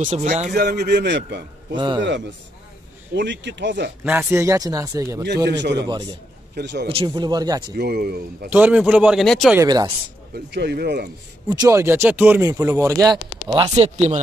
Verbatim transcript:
Bo'lsa bo'ladi. sakkiz yarim ga bermayapman. Qo'shib beramiz. o'n ikki toza. Nasiyaga-chi, nasiyaga bir to'rt ming puli boriga. uch ming puli boriga-chi? Yo'q, yo'q, yo'q. to'rt ming puli boriga necha oyga berasiz? uch oyga bera olamiz. uch oygacha to'rt ming puli boriga Lacetti